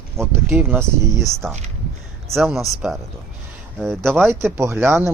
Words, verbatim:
От такий в нас її стан. Це в нас спереду. Давайте поглянемо.